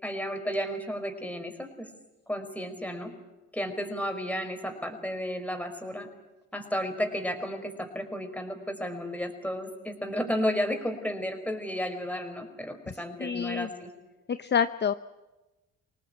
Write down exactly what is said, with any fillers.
Allá ahorita ya hay mucho de que en eso, pues, conciencia, ¿no? Que antes no había en esa parte de la basura. Hasta ahorita que ya como que está perjudicando, pues, al mundo, ya todos están tratando ya de comprender, pues, y ayudar, ¿no? Pero, pues, antes no era Sí, así. exacto.